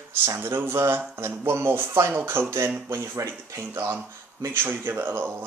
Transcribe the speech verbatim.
sand it over, and then one more final coating when you've ready to paint on. Make sure you give it a little